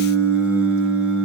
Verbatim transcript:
(no speech)